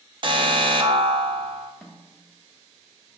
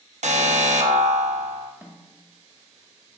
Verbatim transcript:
(no speech)